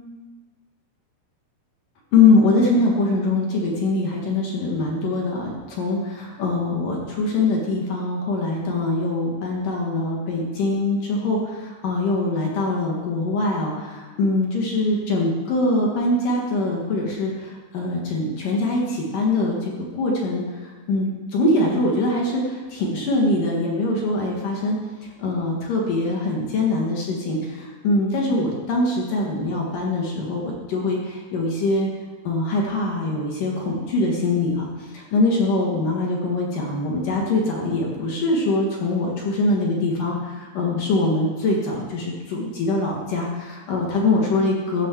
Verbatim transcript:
嗯，我的成长过程中，这个经历还真的是蛮多的。从呃我出生的地方，后来呢又搬到了北京，之后啊、又来到了国外啊，嗯，就是整个搬家的，或者是呃整全家一起搬的这个过程，嗯，总体来说我觉得还是挺顺利的，也没有说哎发生呃特别很艰难的事情。嗯，但是我当时在我们要搬的时候，我就会有一些，呃，害怕，有一些恐惧的心理啊。那那时候我妈妈就跟我讲，我们家最早也不是说从我出生的那个地方，呃，是我们最早就是祖籍的老家。呃，她跟我说了一个